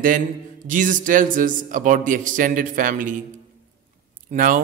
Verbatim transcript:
Then Jesus tells us about the extended family. Now,